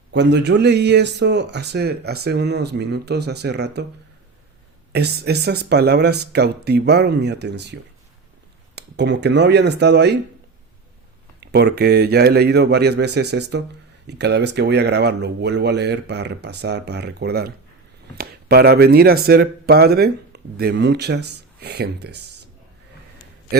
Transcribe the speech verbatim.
Cuando yo leí eso hace, hace unos minutos, hace rato, es, esas palabras cautivaron mi atención. Como que no habían estado ahí, porque ya he leído varias veces esto, y cada vez que voy a grabar lo vuelvo a leer para repasar, para recordar. Para venir a ser padre de muchas gentes.